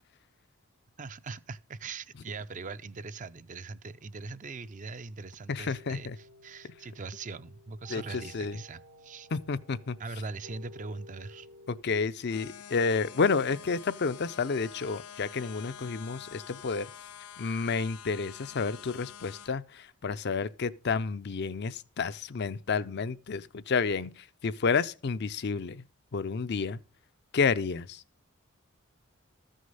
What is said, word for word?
Ya, pero igual interesante, interesante, interesante debilidad e interesante este, situación. Un poco De hecho, surrealista sí. quizá. A ver, dale, siguiente pregunta, a ver. Ok, sí. Eh, bueno, es que esta pregunta sale, de hecho, ya que ninguno escogimos este poder, me interesa saber tu respuesta para saber qué tan bien estás mentalmente. Escucha bien, si fueras invisible por un día, ¿qué harías?